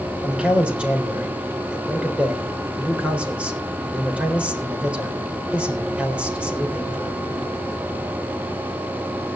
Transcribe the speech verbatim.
On the calendar January, break of day, the new consuls, the Martinus and the Hitta, hastened to the palace to salute the emperor.